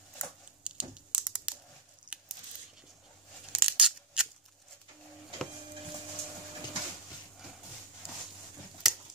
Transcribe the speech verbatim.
(no speech)